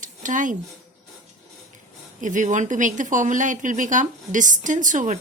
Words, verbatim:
time. If we want to make the formula, it will become distance over